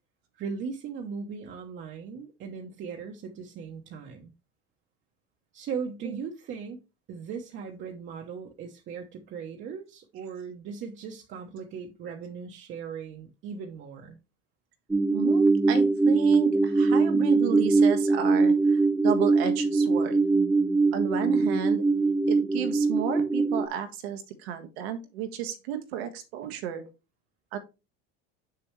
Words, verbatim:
releasing a movie online and in theaters at the same time. So, do you think this hybrid model is fair to creators, or does it just complicate revenue sharing even more? Mhm. I think hybrid releases are double-edged sword. On one hand, it gives more people access to content, which is good for exposure. On